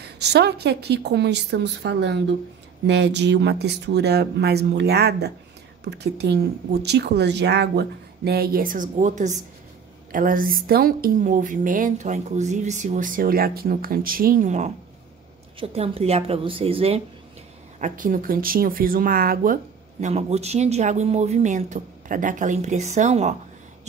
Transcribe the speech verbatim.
Só que aqui, como estamos falando, né, de uma textura mais molhada, porque tem gotículas de água, né, e essas gotas, elas estão em movimento, ó, inclusive se você olhar aqui no cantinho, ó, deixa eu até ampliar pra vocês verem, aqui no cantinho eu fiz uma água, né, uma gotinha de água em movimento, pra dar aquela impressão, ó,